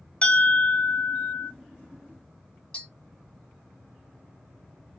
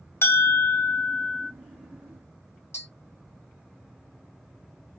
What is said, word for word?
(no speech)